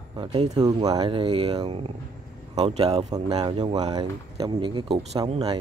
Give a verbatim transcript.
Và thấy thương ngoại thì hỗ trợ phần nào cho ngoại trong những cái cuộc sống này.